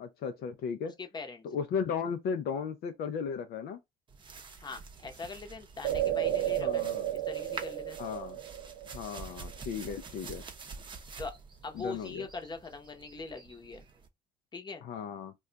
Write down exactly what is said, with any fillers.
अच्छा अच्छा ठीक है। उसके तो पेरेंट्स। उसने डॉन से डॉन से कर्जा ले रखा है ना। हाँ, ऐसा कर लेते हैं, तान्या के भाई ने ले रखा है, हाँ इस तरीके से कर लेते हैं। हाँ हाँ ठीक है ठीक है। तो अब वो डन हो उसी का गया। कर्जा खत्म करने के लिए लगी हुई है। ठीक है। हाँ